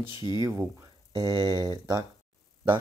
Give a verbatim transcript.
Evil, é, da, da